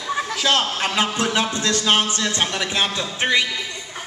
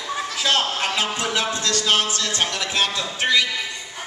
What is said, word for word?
Sure, I'm not putting up with this nonsense. I'm gonna count to three.